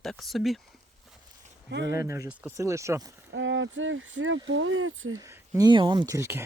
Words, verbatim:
так собі. Зелене вже скосили, що? А це все поле це? Ні, он тільки.